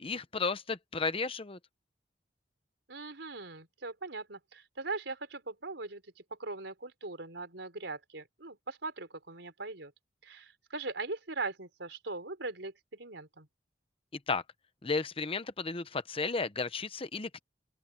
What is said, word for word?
Их просто прореживают. Мгм. Всё понятно. Ты знаешь, я хочу попробовать вот эти покровные культуры на одной грядке. Ну, посмотрю, как у меня пойдет. Скажи, а есть ли разница, что выбрать для эксперимента? Итак, для эксперимента подойдут фацелия, горчица или